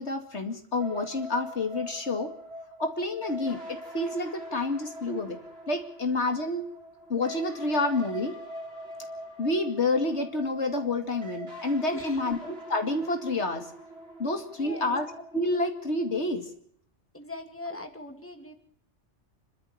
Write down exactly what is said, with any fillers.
with our friends or watching our favorite show or playing a game, it feels like the time just flew away. Like imagine watching a three hour movie, we barely get to know where the whole time went. And then imagine studying for three hours. Those three Yes, hours exactly. feel like three days. Exactly. I totally agree.